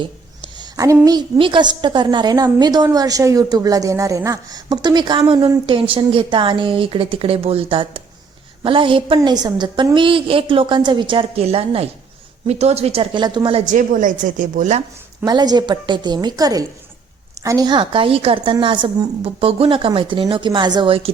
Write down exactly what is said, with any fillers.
आणि मी मी कष्ट करणार आहे ना, मी दोन वर्ष युट्यूबला देणार आहे ना, मग तुम्ही का म्हणून टेन्शन घेता आणि इकडे तिकडे बोलतात? मला हे पण नाही समजत. पण मी एक लोकांचा विचार केला नाही, मी तोच विचार केला, तुम्हाला जे बोलायचंय ते बोला, मला जे पटते ते मी करेल. आणि हा, काही करताना असं बघू नका मैत्रिणींनो की माझं वय किती